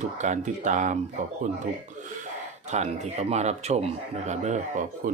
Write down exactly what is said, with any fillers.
ทุกการติดตามขอบคุณทุกท่านที่เข้ามารับชมนะครับเด้อขอบคุณ